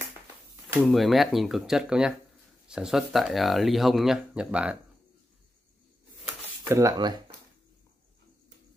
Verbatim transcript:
Full mười mét, nhìn cực chất các nhá. Sản xuất tại uh, Ly Hông nhá, Nhật Bản. Cân nặng này